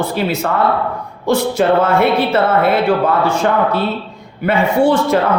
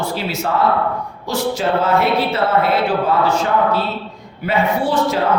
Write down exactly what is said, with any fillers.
उसकी मिसाल उस चरवाहे की तरह है जो बादशाह की महफूज चराह